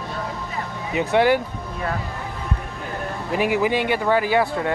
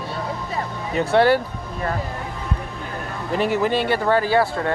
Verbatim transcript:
You excited? Yeah. We didn't get we didn't get to ride it yesterday.